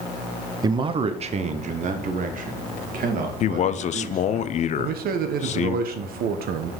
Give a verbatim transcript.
A moderate change in that direction cannot. He was a small eater. We say that it is See, a relation four term.